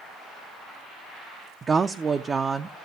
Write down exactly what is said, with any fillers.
Dance was John